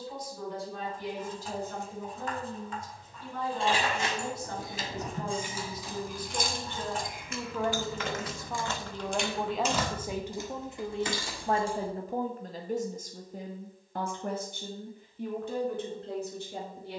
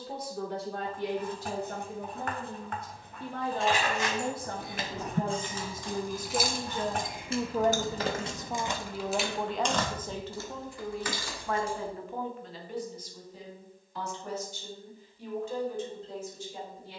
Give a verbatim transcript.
possible that he might be able to tell something of moment. He might, after all, know something of Mister Collins' mysterious stranger, who, for anything that Missus Partingley or anybody else could say to the contrary, might have had an appointment and business with him. Last question. He walked over to the place which Captain Yen